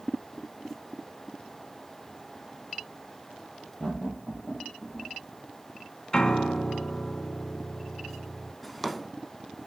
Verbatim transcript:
(no speech)